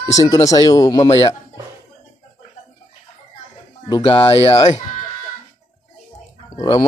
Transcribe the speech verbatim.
Isin ko na sa'yo mamaya. Dugaya, eh.